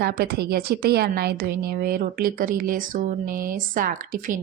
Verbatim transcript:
આપણે થઈ ગયા છીએ તૈયાર નાહી ધોઈને. હવે રોટલી કરી લેશું ને શાક ટિફિન